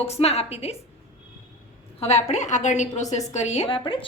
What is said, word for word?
બોક્સમાં આપી દઈશ. હવે આપણે આગળની પ્રોસેસ કરીએ. હવે આપણે